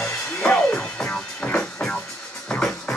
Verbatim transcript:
(no speech)